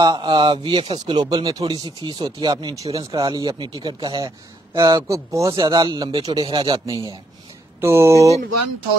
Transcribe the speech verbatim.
VFS global में थोड़ी सी fees होती है, आपने इंश्योरेंस करा ली, अपनी टिकट का है, कोई बहुत ज्यादा लंबे चौड़े खर्चात नहीं है। तो